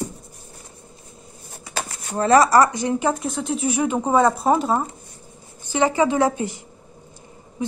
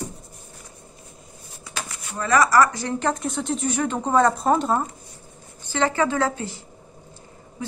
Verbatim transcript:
Voilà. Ah, j'ai une carte qui est sautée du jeu, donc on va la prendre. Hein. C'est la carte de la paix.